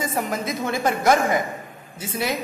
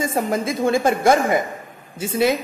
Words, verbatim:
से संबंधित होने पर गर्व है, जिसने